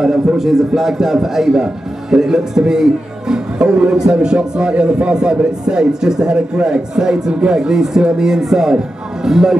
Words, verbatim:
Unfortunately, there's a flag down for Ava, but it looks to be, oh, looks overshot slightly on the far side, but it's Sades just ahead of Greg. Sades and Greg, these two on the inside. Most